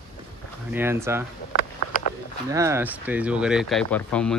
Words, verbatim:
आणि यांचा हा स्टेज वगैरे काही परफॉर्मन्स